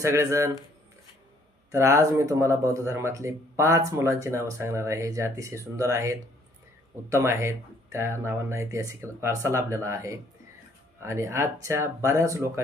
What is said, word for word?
सगळेजण, तर आज मी तुम्हाला बौद्ध धर्मातले पाच मुलांची नावं सांगणार आहे जे अतिशय सुंदर आहेत, उत्तम आहेत. त्या नावांना ऐतिहासिक वारसा लाभलेला आहे आणि आजच्या बऱ्याच लोकांना